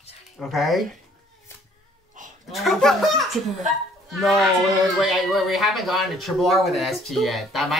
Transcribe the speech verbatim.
Okay? No, we, we, we haven't gone to Triple R with an S P yet. That might